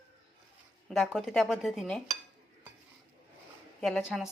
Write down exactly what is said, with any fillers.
दाखवते त्या पद्धतीने याला छान